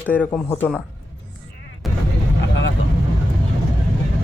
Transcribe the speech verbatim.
তো এরকম হতো না।